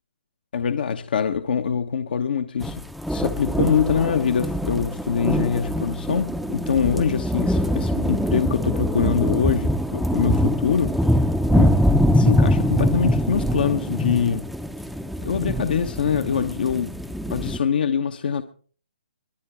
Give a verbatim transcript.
É verdade, cara, eu, con- eu concordo muito. Isso se aplicou muito na minha vida. Eu estudei engenharia de produção, então hoje, assim, esse, esse emprego que eu estou procurando hoje, para o meu futuro, é, se encaixa completamente nos meus planos de... Eu abri a cabeça, né? Eu, eu adicionei ali umas ferramentas